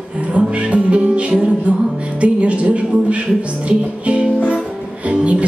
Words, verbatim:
Хороший вечер, но ты не ждешь больше встреч.